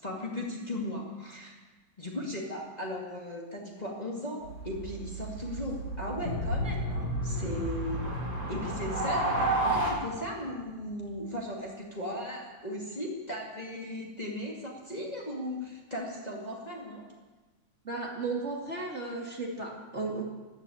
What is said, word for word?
enfin plus petite que moi. Du coup, je sais pas. Alors, euh, t'as dit quoi, onze ans? Et puis ils sortent toujours. Ah ouais, quand même. C'est... Et puis c'est le seul à faire ça ou... Enfin, genre, est-ce que toi aussi, t'avais t'aimé sortir ou t'as aussi ton grand frère, non? Bah, mon grand frère, euh, je sais pas. Oh,